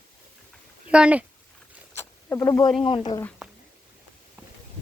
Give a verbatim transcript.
ఇవ్వండి ఎప్పుడు బోరింగ్గా ఉంటుందా.